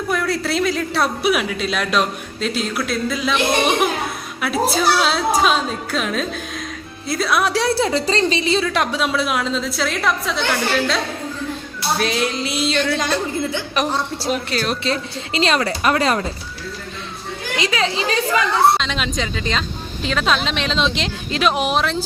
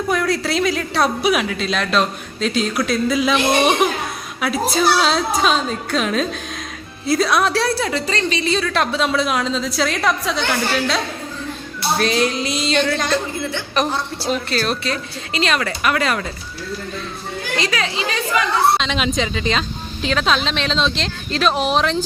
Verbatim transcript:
പോയവിടെ ഇത്രയും വലിയ ടബ് കണ്ടിട്ടില്ല കേട്ടോ. ടീക്കുട്ടി എന്തെല്ലാമോ അടിച്ചു മാറ്റാ നിൽക്കാണ്. ഇത് ആദ്യമായിട്ടാട്ടോ ഇത്രയും വലിയൊരു ടബ് നമ്മൾ കാണുന്നത്. ചെറിയ ടബ്സ് ഒക്കെ കണ്ടിട്ടുണ്ട്, വലിയൊരു. ഓക്കെ ഓക്കെ ഇനി അവിടെ അവിടെ അവിടെ ഇത് ഇത് സാധനം കാണിച്ചു തരട്ടെ ടീയുടെ തള്ള മേലെ നോക്കിയേ. ഇത് ഓറഞ്ച്